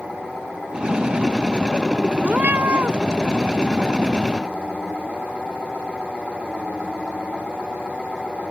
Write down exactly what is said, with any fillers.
(no speech)